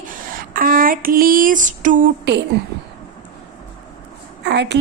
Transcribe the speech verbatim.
at least two ten. At